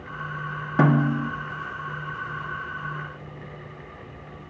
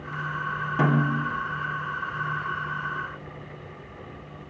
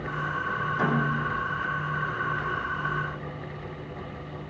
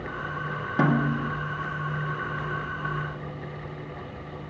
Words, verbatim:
(no speech)